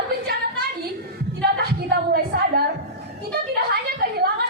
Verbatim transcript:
Bencana tadi, tidakkah kita mulai sadar, kita tidak hanya kehilangan